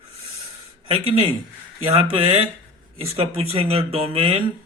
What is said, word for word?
है कि नहीं। यहाँ पे इसका पूछेंगे डोमेन